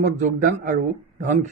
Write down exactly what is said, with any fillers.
যোগদান আৰু ধন